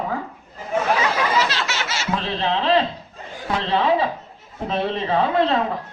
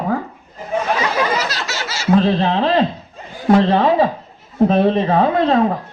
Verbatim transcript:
मुझे जाना है, मैं जाऊंगा, दहेली गाँव में जाऊंगा।